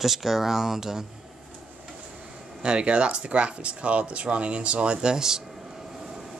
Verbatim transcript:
just go around and there we go, that's the graphics card that's running inside this.